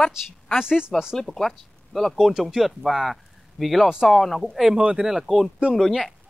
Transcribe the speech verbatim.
clutch assist và slipper clutch, đó là côn chống trượt, và vì cái lò xo nó cũng êm hơn thế nên là côn tương đối nhẹ.